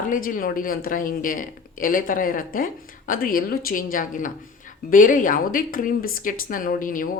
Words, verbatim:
ಪಾರ್ಲೇಜಿಲ್ ನೋಡಿ ಒಂಥರ ಹಿಂಗೆ ಎಲೆ ಥರ ಇರುತ್ತೆ, ಅದು ಎಲ್ಲೂ ಚೇಂಜ್ ಆಗಿಲ್ಲ. ಬೇರೆ ಯಾವುದೇ ಕ್ರೀಮ್ ಬಿಸ್ಕೆಟ್ಸ್ನ ನೋಡಿ ನೀವು